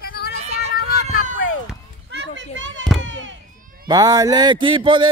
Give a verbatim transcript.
Vale, equipo de